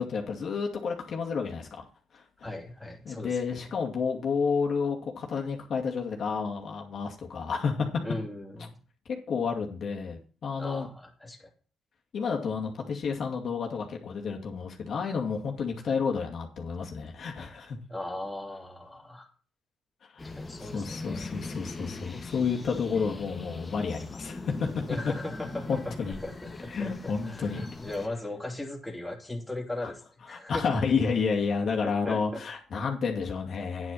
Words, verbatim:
とやっぱりずーっとこれかき混ぜるわけじゃないですか。はい、はい、そうですで、しね。かもボ、ボールをこう片手に抱えた状態でガーッ回すとか うん。結構あるんで、あの、ああ、確かに。今だとあのパティシエさんの動画とか結構出てると思うんですけど、ああいうのも本当に肉体労働やなって思いますね。ああ、確かにそうでそうすよね。そうそうそうそうそう。そういったところはもう、もうバリあります。本当に。本当に。じゃあ、まずお菓子作りは筋トレからですね。あ、いやいやいや、だからあの、なんて言うんでしょうね。